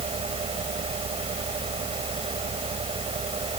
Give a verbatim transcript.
(no speech)